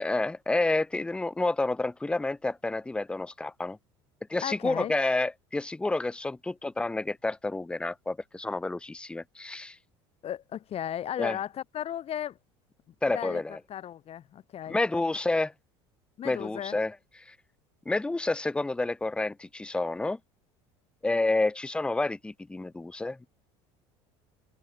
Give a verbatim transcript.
Eh, e ti nu- nuotano tranquillamente, appena ti vedono scappano. E ti assicuro Ok. che, ti assicuro che sono tutto tranne che tartarughe in acqua perché sono velocissime. Eh, ok, Eh, allora tartarughe, te le puoi belle vedere. tartarughe, ok. Meduse, Meduse? meduse. Meduse a secondo delle correnti ci sono, eh, ci sono vari tipi di meduse.